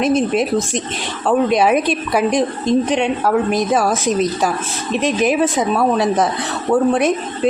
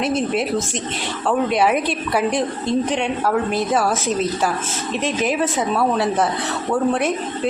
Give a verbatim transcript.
மனைவியின் பேர் ருசி. அவளுடைய அழகை கண்டு இந்திரன் அவள் மீது ஆசை வைத்தான். இதை தேவசர்மா உணர்ந்தார். ஒரு முறை